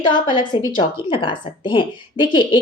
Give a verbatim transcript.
तो आप अलग से भी चौकी लगा सकते हैं। देखिए